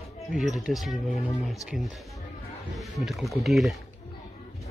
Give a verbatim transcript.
Ich hätte das lieber genommen als Kind mit der Krokodile.